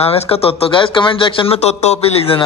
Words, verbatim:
नाम है इसका तोतो। गाइस कमेंट सेक्शन में तोतो भी लिख देना।